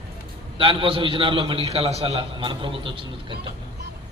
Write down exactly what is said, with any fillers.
దానికోసం విజయనగరంలో మెడికల్ కళాశాల మన ప్రభుత్వం వచ్చింది కట్టాం.